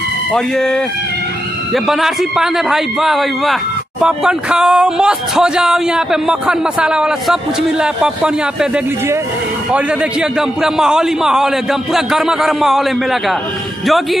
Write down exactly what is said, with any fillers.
और ये ये बनारसी पान है भाई, वाह भाई वाह। पॉपकॉर्न खाओ, मस्त हो जाओ। यहाँ पे मक्खन मसाला वाला सब कुछ मिल रहा है। पॉपकॉर्न यहाँ पे देख लीजिए। और इधर देखिए एकदम पूरा माहौल ही माहौल है, एकदम पूरा गर्मा गर्म माहौल है मेला का, जो कि